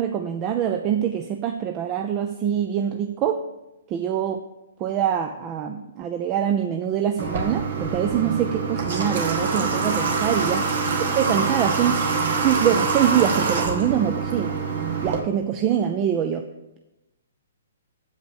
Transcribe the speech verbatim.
recomendar de repente que sepas prepararlo así bien rico, que yo pueda a, agregar a mi menú de la semana, porque a veces no sé qué cocinar, de verdad que me tengo que pensar y ya estoy cansada, son bueno, seis días porque los domingos no cocino, ya que me cocinen a mí, digo yo.